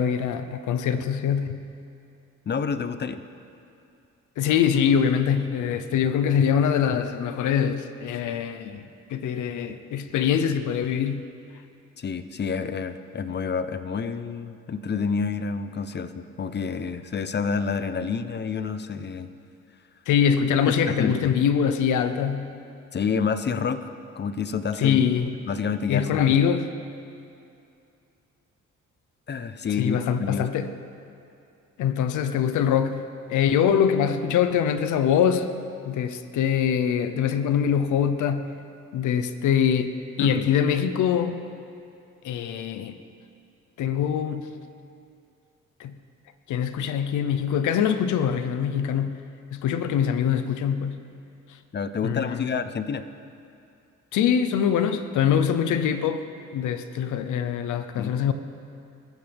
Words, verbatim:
ir a, a conciertos, fíjate. No, pero te gustaría. Sí, sí, obviamente. Este, yo creo que sería una de las mejores, eh, ¿qué te diré? Experiencias que podría vivir. Sí, sí, es, es- es muy, ba- es muy entretenido ir a un concierto. Como que se desata la adrenalina y uno se... Sí, escuchar la música que te gusta en vivo, así alta. Sí, más si es rock, como que eso te hace Sí, básicamente ir quedarse con de pie. amigos. Ah, Sí, sí, bastante, amigos. bastante. Entonces, ¿te gusta el rock? Eh, yo lo que más he escuchado últimamente es a Woz, de este, de vez en cuando Milo J, de este, y aquí de México, eh, tengo, ¿quién escucha de aquí de México? Casi no escucho regional mexicano, escucho porque mis amigos escuchan, pues. Claro, ¿te gusta la música Mm, argentina? sí, son muy buenos. También me gusta mucho el J-pop, de este, eh, las canciones en Mm. japonés.